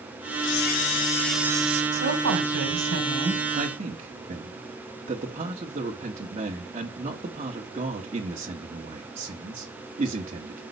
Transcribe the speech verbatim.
So far, James, honey. I think, then, that the part of the repentant man, and not the part of God in the sending away of sins, is intended